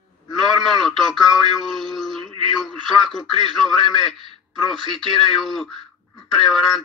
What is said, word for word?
Normalno, to kao i u, i u svako krizno vreme profitiraju prevaranti.